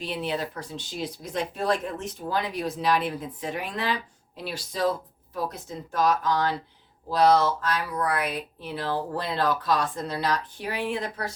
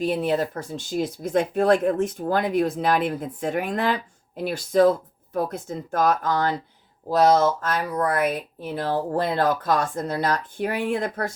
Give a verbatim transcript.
be in the other person's shoes, because I feel like at least one of you is not even considering that, and you're so focused and thought on, well, I'm right, you know, win at all costs, and they're not hearing the other person